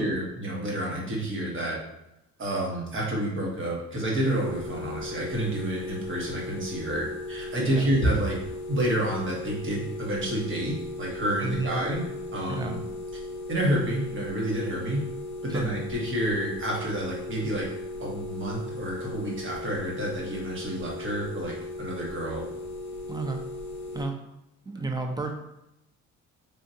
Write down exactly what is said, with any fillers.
hear, you know, later on, I did hear that, um, after we broke up 'cause I did it over the phone, honestly, I couldn't do it in person, I couldn't see her. I did hear that, like, later on that they did eventually date, like, her and the Mhm. guy, Yeah. um, and it hurt me, you know, it really did hurt me, but then I did hear after that, like, maybe, like, a month or a couple weeks after I heard that, that he eventually left her for, like, another girl. Okay. Well, you know, bird